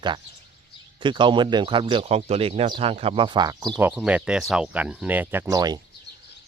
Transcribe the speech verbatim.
กะคือเขาเหมือนเดิมครับเรื่องของตัวเลขแนวทางครับมาฝากคุณพ่อคุณแม่แต่เศร้ากันแน่จักหน่อย